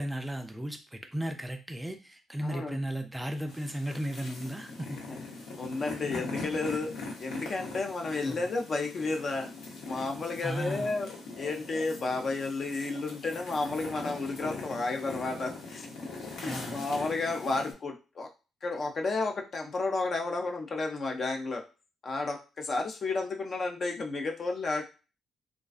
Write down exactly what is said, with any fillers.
ఎప్పుడైనా అలా రూల్స్ పెట్టుకున్నారు కరెక్టే. కానీ మరి అవును. ఎప్పుడైనా అలా దారి తప్పిన సంఘటన ఏదైనా ఉందా? ఉందండి. ఎందుకు లేదు? ఎందుకంటే మనం వెళ్ళేదే బైక్ మీద. ఆ! మామూలుగానే ఏంటి బాబాయోళ్ళు ఈళ్ళుంటేనే మామూలుగా మన ఉడికి రక్తం ఆగదనమాట. ఆ! మామూలుగా వాడు కొట్ ఒక్కడు ఒకడే ఒక టెంపరోడు ఒకడు ఎవడో ఒకడు ఉంటాడండి మా గ్యాంగ్‌లో. ఆడొక్కసారి స్పీడ్ అందుకున్నాడంటే ఇంక మిగతావోళ్ళు